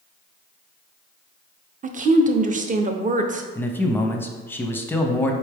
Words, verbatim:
I can't understand a word. In a few moments, she was still more